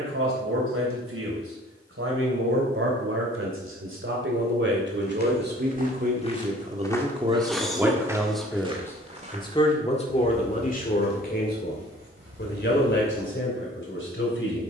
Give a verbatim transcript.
across more planted fields, climbing more barbed wire fences, and stopping on the way to enjoy the sweetly quaint music of a little chorus of white-crowned sparrows, and skirted once more the muddy shore of Canesville, where the yellow legs and sandpipers were still feeding.